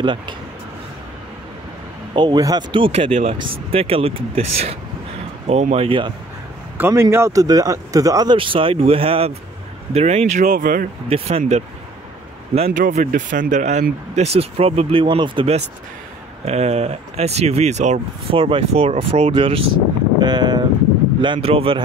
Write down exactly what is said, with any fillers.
Cadillac. Oh, we have two Cadillacs. Take a look at this. Oh my god. Coming out to the uh, to the other side, we have the Range Rover Defender, Land Rover Defender, and this is probably one of the best uh, S U Vs or four by four off-roaders uh, Land Rover